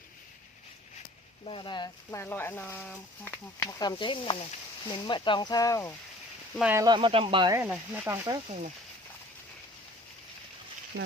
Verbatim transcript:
mà là mà loại nó một trăm chín này này mình mới trồng sao mà loại một trăm bảy này nó trồng tớt rồi nè